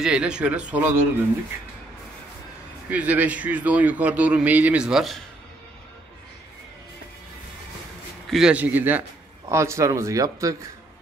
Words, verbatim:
ile şöyle sola doğru döndük. yüzde beş yüzde on yukarı doğru meylimiz var. Güzel şekilde alçılarımızı yaptık.